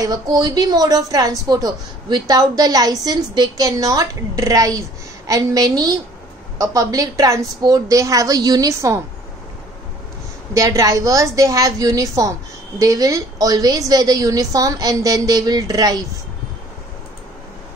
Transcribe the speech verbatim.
कोई भी mode of transport हो, without the licence they can not drive. And many public transport they have a uniform. Their drivers, they have uniform. They will always wear the uniform and then they will drive.